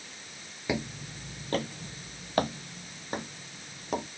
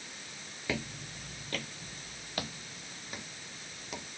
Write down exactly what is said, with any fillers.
(no speech)